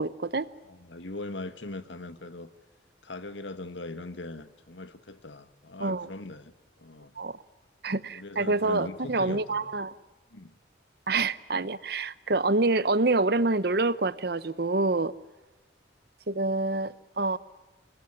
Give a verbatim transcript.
있거든. 아, 유월 말쯤에 가면 그래도 가격이라든가 이런 게 정말 좋겠다. 아, 어, 부럽네. 어, 어. 우리 아, 회사는 그래 그래서 사실 언니가, 눈컴이어서. 음. 아니야. 그 언니, 언니가 오랜만에 놀러 올 것 같아가지고, 지금, 어,